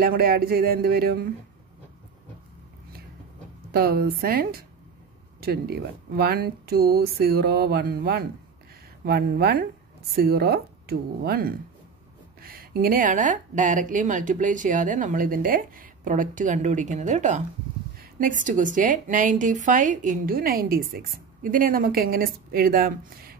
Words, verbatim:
എല്ലാം കൂടെ ആഡ് ചെയ്താൽ എന്ത് വരും? Thousand twenty one. One two zero one one one one zero to one. ഇങ്ങനെയാണ് ഡയറക്റ്റ്ലി മൾട്ടിപ്ലൈ ചെയ്യാതെ നമ്മൾ ഇതിൻ്റെ പ്രൊഡക്റ്റ് കണ്ടുപിടിക്കുന്നത് കേട്ടോ. Next question, ninety five into ninety six. ഇതിനെ നമുക്ക് എങ്ങനെ എഴുതാം?